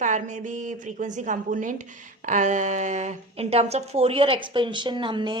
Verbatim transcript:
fire में भी frequency component in terms of four year expansion हमने